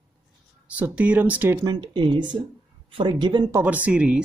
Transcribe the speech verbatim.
So theorem statement is, for a given power series,